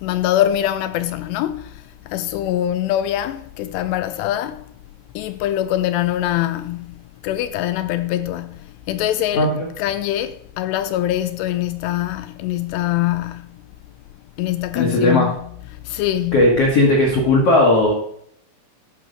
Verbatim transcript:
mandó a dormir a una persona, ¿no? A su novia que está embarazada y pues lo condenaron a, creo que cadena perpetua. Entonces él, okay. Kanye, habla sobre esto en esta, en esta, en esta canción. ¿En ese tema? Sí. ¿Que, que él siente que es su culpa o...?